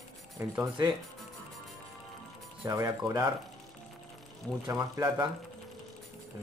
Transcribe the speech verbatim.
Entonces ya voy a cobrar mucha más plata.